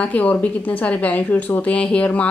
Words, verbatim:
के और भी कितने सारे बेनिफिट्स होते हैं। Hair mask